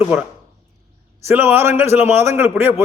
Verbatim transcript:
போகிறேன். சில வாரங்கள் சில மாதங்கள் இப்படியே